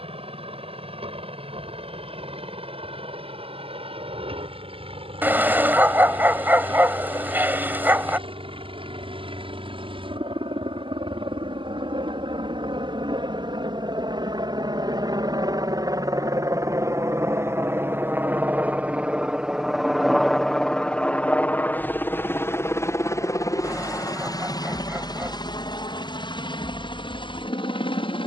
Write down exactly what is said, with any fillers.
(no speech)